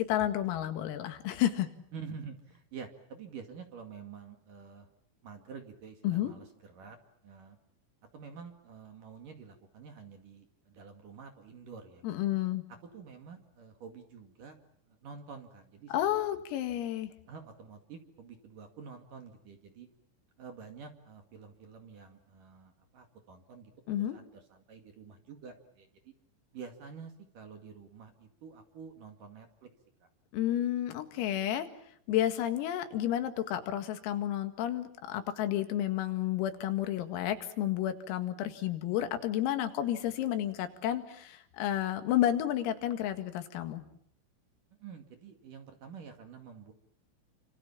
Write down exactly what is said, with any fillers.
Sekitaran rumahlah, bolehlah. Iya, tapi biasanya kalau memang, eee, mager gitu ya, istilahnya Mhm. males gerak, eee, atau memang, eee, maunya dilakukannya hanya di dalam rumah atau indoor ya gitu. Mhm. Aku tuh memang, eee, hobi juga nonton, Kak. Jadi selain Oke. Heeh, otomotif, hobi kedua aku nonton gitu ya. Jadi, eee, banyak, eee, film-film yang, eee, apa, aku tonton gitu pada Mhm. saat bersantai di rumah juga gitu ya. Jadi biasanya sih kalau di rumah itu aku nonton Netflix sih, Kak. Mmm, oke. Biasanya gimana tuh, Kak, proses kamu nonton? Apakah dia itu memang membuat kamu rileks, membuat kamu terhibur, atau gimana? Kok bisa sih meningkatkan, eee, membantu meningkatkan kreativitas kamu? Mhm, jadi yang pertama ya karena membu